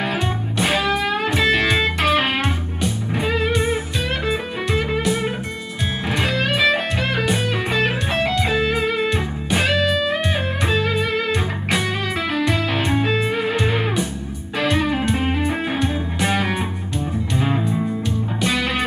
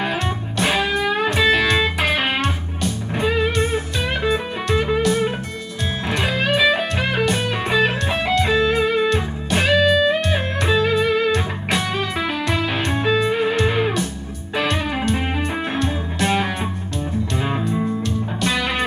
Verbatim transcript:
(no speech)